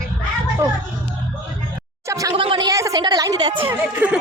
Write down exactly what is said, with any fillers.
সব সাঙ্গবাঙ্গ নিয়ে এসে সেন্টারে লাইন দিতে যাচ্ছে।